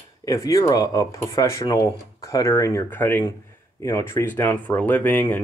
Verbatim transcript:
if you're a, a professional cutter and you're cutting, you know, trees down for a living, and